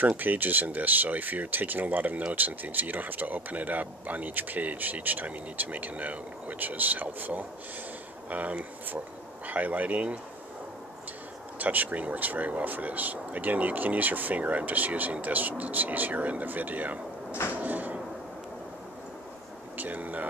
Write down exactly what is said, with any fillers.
different pages in this, so if you're taking a lot of notes and things, you don't have to open it up on each page each time you need to make a note, which is helpful. Um, for highlighting, touchscreen works very well for this. Again, you can use your finger. I'm just using this. It's easier in the video. You can uh,